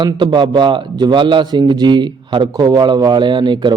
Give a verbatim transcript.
ਸੰਤ ਬਾਬਾ ਜਵਾਲਾ ਸਿੰਘ ਜੀ ਹਰਖੋਵਾਲ ਵਾਲਿਆਂ ਨੇ